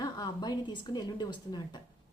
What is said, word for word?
ఆ అబ్బాయిని తీసుకుని ఎల్లుండి వస్తున్నాడట.